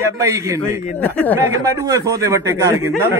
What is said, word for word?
ਪਈ ਗਿੰਦੇ ਮੈਂ ਕਿ ਮੈਨੂੰ ਇਹ ਸੌਦੇ ਵੱਟੇ ਘਰ ਗਿੰਦਾ